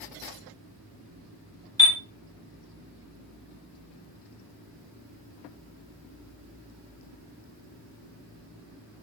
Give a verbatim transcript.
(no speech)